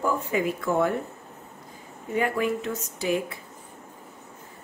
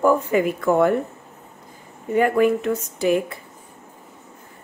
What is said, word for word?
of Fevicol we are going to stick